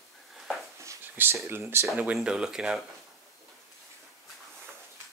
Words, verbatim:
So you sit, sit in the window looking out.